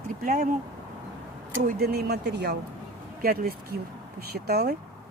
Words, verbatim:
Кріпляємо пройдений матеріал. п'ять листків посчитали.